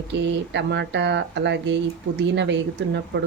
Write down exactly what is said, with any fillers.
టమాటా అలాగే ఈ పుదీనా వేగుతున్నప్పుడు